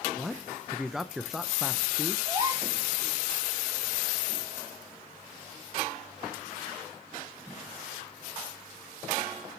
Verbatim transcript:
What? Have you dropped your shot glass too?